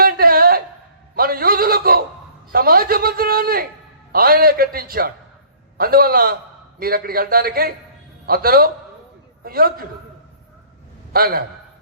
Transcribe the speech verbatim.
అంటే మన యూదులకు సమాజ మందిరాన్ని ఆయనే కట్టించాడు. అందువల్ల మీరు అక్కడికి వెళ్ళడానికి అతను యోగ్యుడు అన్నాడు.